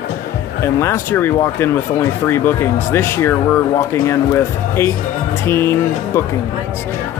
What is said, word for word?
And last year we walked in with only three bookings. This year we're walking in with eighteen bookings.